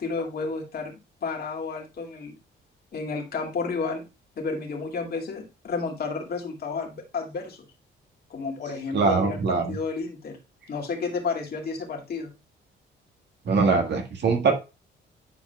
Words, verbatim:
estilo de juego de estar parado alto en el, en el campo rival, te permitió muchas veces remontar resultados adversos, como por ejemplo claro, en el claro. partido del Inter. No sé qué te pareció a ti ese partido. Bueno, la verdad es que fue un partido